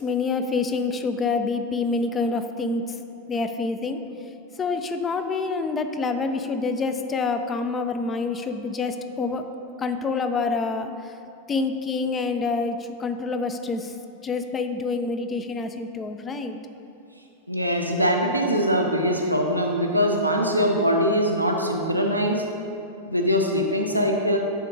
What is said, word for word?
Many are facing sugar, bp, many kind of things they are facing. So it should not be in that level. We should just uh, calm our mind. We should just over control our uh, thinking, and uh, it should control our stress stress by doing meditation, as you told, right? Yes, diabetes is our biggest problem because once your body is not synchronized with your sleeping cycle,